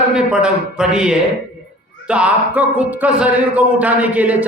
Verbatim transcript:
में पढ़िए तो आपका खुद का शरीर को उठाने के लिए